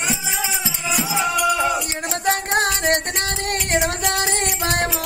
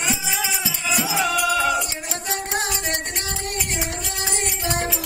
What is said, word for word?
ఎడమదంగా రేతగాని ఎడమదాని